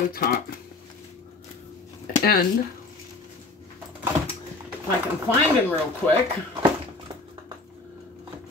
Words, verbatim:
the top. And if I can find him real quick.